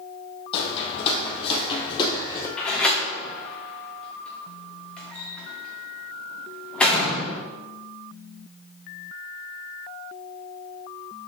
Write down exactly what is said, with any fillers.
(no speech)